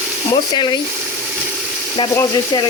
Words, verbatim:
mon céleri, la branche de céleri.